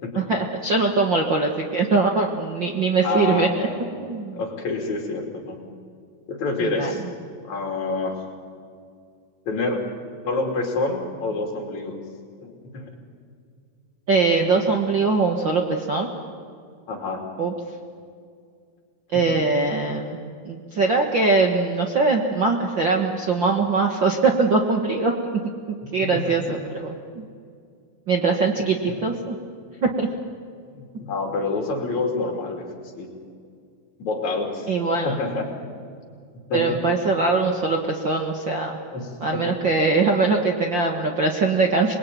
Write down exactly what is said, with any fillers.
Yo no tomo alcohol, así que no, ni, ni me sirve. Ah, ok, sí es cierto, ¿no? ¿Qué prefieres? Dale. Ah, ¿tener solo un pezón o dos ombligos? Eh, ¿dos ombligos o un solo pezón? Ajá. Ups. Eh, ¿será que, no sé, más, será, sumamos más, o sea, dos ombligos? Qué gracioso, pero mientras sean chiquititos. No, pero dos ombligos normales, así, botados. Y bueno, pero me parece raro un solo pezón, o sea, a menos que, a menos que tenga una operación de cáncer.